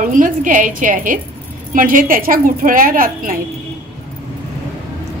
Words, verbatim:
वाळूनच घ्यायचे आहेत म्हणजे त्याच्या गुठळ्या राहत नाहीत।